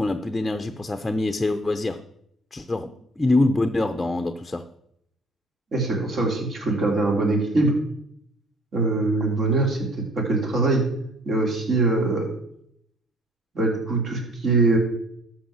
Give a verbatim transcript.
on n'a plus d'énergie pour sa famille et ses loisirs. Genre, il est où le bonheur dans, dans tout ça? Et c'est pour ça aussi qu'il faut garder un bon équilibre. Euh, le bonheur, c'est peut-être pas que le travail, mais aussi euh, bah, du coup tout ce qui est